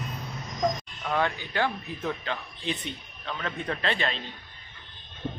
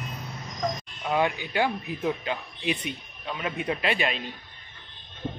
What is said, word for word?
আর এটা ভিতরটা এসি, আমরা ভিতরটায় যাইনি।